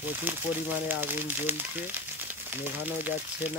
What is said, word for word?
প্রচুর পরিমাণে আগুন জ্বলছে, নেভানো যাচ্ছে না।